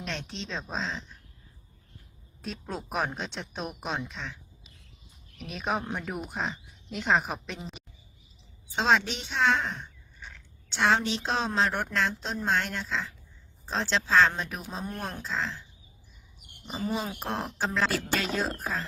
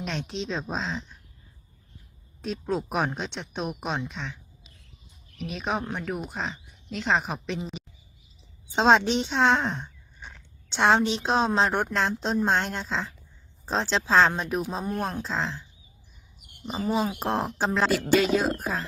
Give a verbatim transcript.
ไหนที่แบบว่าที่ปลูกก่อนก็จะโตก่อนค่ะอันนี้ก็มาดูค่ะนี่ค่ะเขาเป็นสวัสดีค่ะเช้านี้ก็มารดน้ำต้นไม้นะคะก็จะพามาดูมะม่วงค่ะมะม่วงก็กำลังติดเยอะๆค่ะ